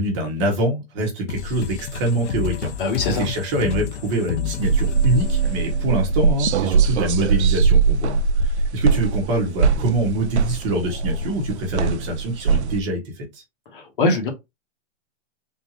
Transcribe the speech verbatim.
d'un avant reste quelque chose d'extrêmement théorique. Ah oui, c'est ça. Les chercheurs aimeraient prouver voilà, une signature unique, mais pour l'instant, hein, c'est surtout de la modélisation qu'on voit. Est-ce que tu veux qu'on parle voilà, comment on modélise ce genre de signature ou tu préfères des observations qui ont déjà été faites? Ouais, je veux bien.